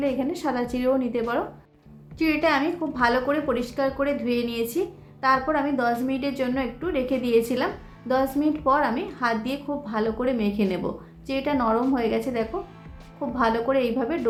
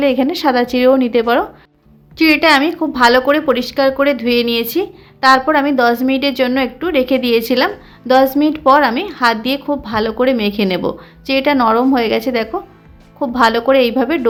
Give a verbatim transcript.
এখানে সাদা চিড়েও নিতে পারো। চিড়েটা আমি খুব ভালো করে পরিষ্কার করে ধুয়ে নিয়েছি। তারপর আমি দশ মিনিটের জন্য একটু রেখে দিয়েছিলাম। দশ মিনিট পর আমি হাত দিয়ে খুব ভালো করে মেখে নেব। চিড়েটা নরম হয়ে গেছে, দেখো খুব ভালো করে এইভাবে